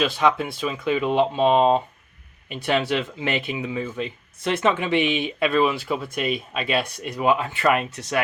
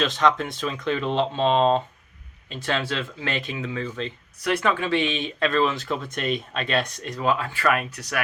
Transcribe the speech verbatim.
just happens to include a lot more in terms of making the movie. So it's not going to be everyone's cup of tea, I guess, is what I'm trying to say.